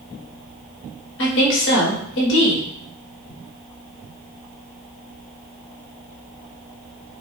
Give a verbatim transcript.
I think so, indeed.